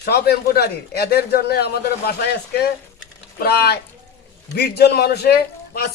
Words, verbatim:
সব এমপুটারির এদের জন্য আমাদের বাসায় আজকে প্রায় বিশ জন মানুষে